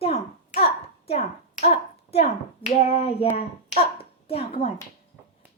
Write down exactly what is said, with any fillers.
down, up, down, up, down. Yeah, yeah. Up, down. Come on.